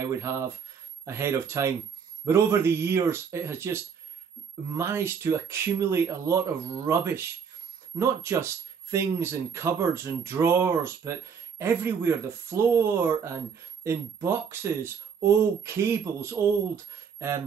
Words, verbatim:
I would have ahead of time. But over the years, it has just managed to accumulate a lot of rubbish. Not just things in cupboards and drawers, but everywhere, the floor and in boxes, old cables, old um,